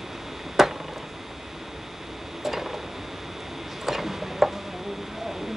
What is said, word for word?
(no speech)